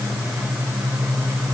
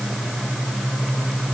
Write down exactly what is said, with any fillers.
(no speech)